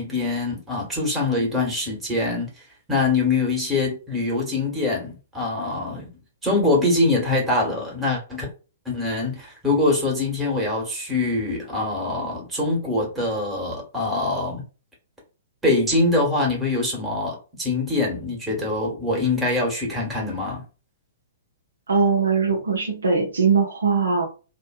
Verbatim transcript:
边啊、呃、住上了一段时间，那你有没有一些旅游景点啊、呃？中国毕竟也太大了，那可能如果说今天我要去呃中国的呃北京的话，你会有什么景点？你觉得我应该要去看看的吗？呃，如果是北京的话，